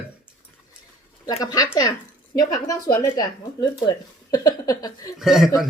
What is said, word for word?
แล้วก็พักจ้ะยกผักมาทั้งสวนเลยจ้ะหรือเปิด